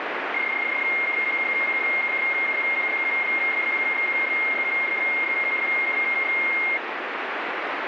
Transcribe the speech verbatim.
(no speech)